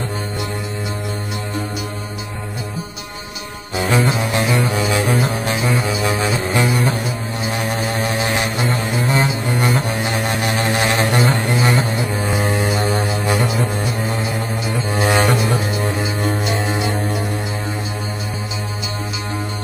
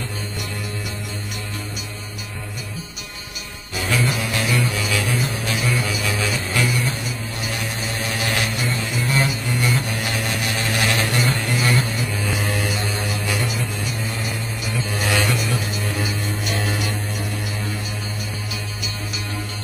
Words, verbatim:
(no speech)